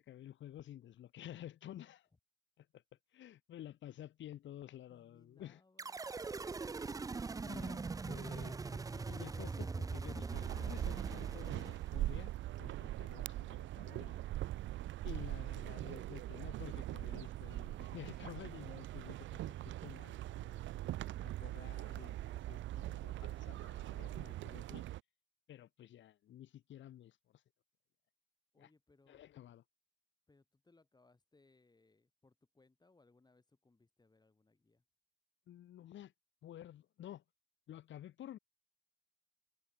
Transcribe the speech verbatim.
Acabé el juego sin desbloquear el iPhone. Me la pasé a pie en todos lados. No, Y me cuesta porque había dificultades, había un poco de memoria y la, la desbloqueé porque tenía el historial. Y acaba y ya después de que me puse a, a borrar y a desbloquear esa desbloqueé y en fin. Pero pues ya ni siquiera me esforcé. O sea, ya, oye, ya había pero, acabado. pero tú te lo acabaste por tu cuenta o alguna vez sucumbiste a ver alguna guía. No me acuerdo. No, lo acabé por